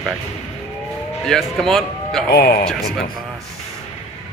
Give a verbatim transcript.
Back. Yes, come on. Oh, just went past.